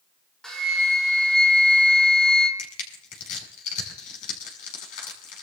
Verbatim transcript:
(no speech)